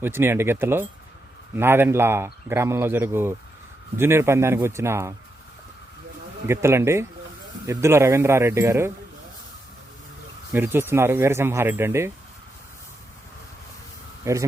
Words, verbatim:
వచ్చినాయండి గిత్తలు. నాదెండ్ల గ్రామంలో జరుగు జూనియర్ పందానికి వచ్చిన గిత్తలండి. ఎద్దుల రవీంద్రారెడ్డి గారు మీరు చూస్తున్నారు. వీరసింహారెడ్డి అండి.